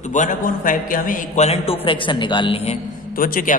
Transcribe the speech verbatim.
तो one upon five के हमें इक्विवेलेंट टू फ्रैक्शन निकालनी है। तो बच्चों क्या